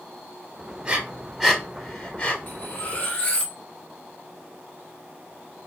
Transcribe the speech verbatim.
(no speech)